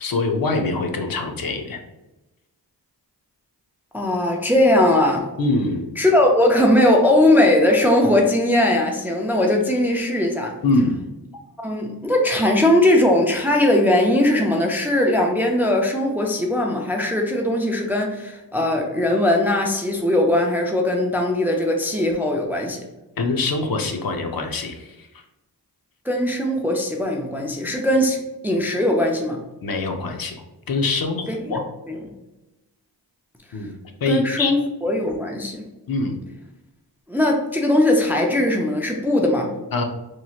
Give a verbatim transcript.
所以外面会更常见一点。啊，这样啊，嗯这我可没有欧美的生活经验呀。行，那我就尽力试一下。嗯。嗯，那产生这种差异的原因是什么呢？是两边的生活习惯吗？还是这个东西是跟呃人文呐、习俗有关，还是说跟当地的这个气候有关系？跟生活习惯有关系。跟生活习惯有关系，是跟饮食有关系吗？没有关系，跟生跟饮活，食有嗯，跟非，生活有关系。嗯那这个东西的材质是什么呢？是布的吗？啊，